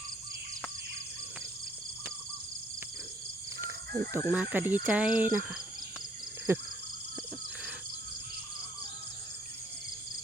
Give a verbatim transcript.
ฝนตกมาก็ดีใจนะคะ